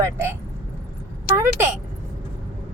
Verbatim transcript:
പാടട്ടെ പാടട്ടെ